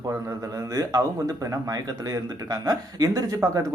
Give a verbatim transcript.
பிறந்ததுல இருந்து அவங்க வந்து பார்த்தீங்கன்னா மயக்கத்துல இருந்துட்டு இருக்காங்க. எந்திரிச்சு பார்க்கறதுக்கு